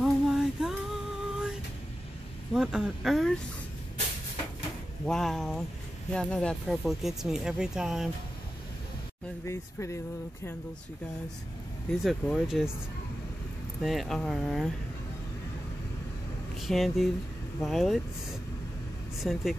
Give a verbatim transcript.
Oh my God. What on earth? Wow. Yeah, I know that purple gets me every time. Look at these pretty little candles, you guys. These are gorgeous. They are candied violets, scented